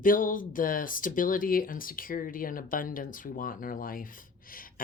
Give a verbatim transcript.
build the stability and security and abundance we want in our life.